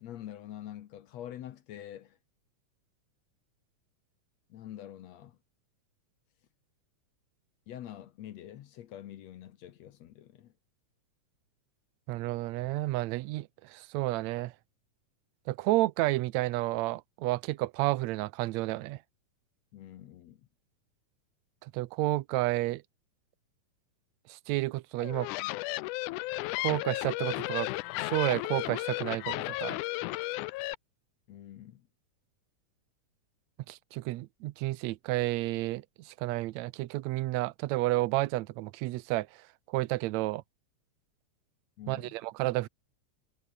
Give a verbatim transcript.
なんだろうな、なんか変われなくて、なんだろうな、嫌な目で世界見るようになっちゃう気がするんだよね。なるほどね。まあ、で、い、そうだね。だ後悔みたいなのは、は結構パワフルな感情だよね。うん、例えば後悔していることとか、今後悔しちゃったこととか、将来後悔したくないこととか、うん、結局人生一回しかないみたいな。結局みんな、例えば俺おばあちゃんとかもきゅうじゅっさい超えたけど、マジうん、でもう体